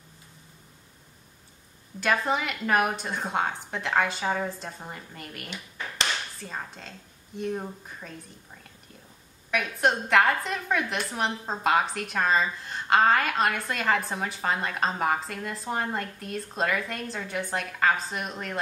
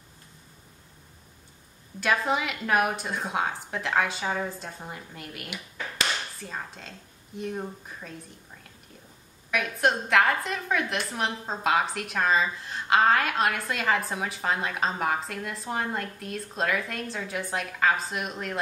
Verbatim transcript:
Definite no to the gloss, but the eyeshadow is definitely maybe. Ciate, you crazy brand, you. Alright, so that's it for this month for BoxyCharm. I honestly had so much fun like unboxing this one. Like these glitter things are just like absolutely like